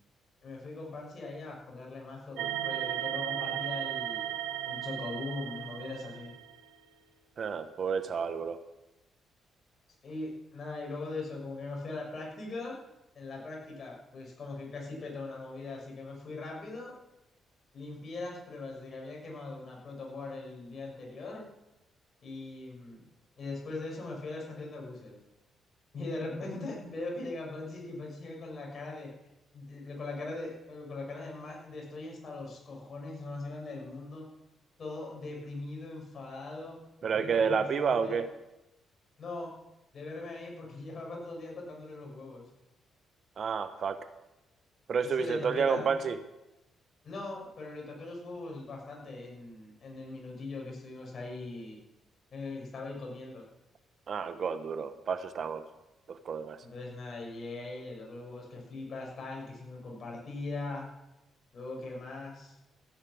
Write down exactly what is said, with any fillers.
Me fui con Pachi ahí a ponerle mazo, rollo de que no compartía el, el Chocoboom y movidas así. Ah, pobre chaval, bro. Y nada, y luego de eso, como que me fui a la práctica. En la práctica, pues como que casi petó una movida, así que me fui rápido. Limpié las pruebas de que había quemado una protowar el día anterior. Y, y después de eso me fui a la estación de buses. Y de repente veo que llega Pachi y Pachi llega con la cara de, de, de. con la cara de. con la cara de, de estoy hasta los cojones, no más grande del mundo. Todo deprimido, enfadado. ¿Pero el que de la piba o qué? No, de verme ahí porque llevaba todo el día tocándole los huevos. Ah, fuck. ¿Pero estuviste todo el día con Pachi? No, pero le toqué los huevos bastante en, en el minutillo que estuvimos ahí, en el que estaba ahí comiendo. Ah, god, bro. Para eso estamos, los problemas. Entonces nada, llegué y le toqué los huevos que flipas, tal, que si me compartía, luego qué más.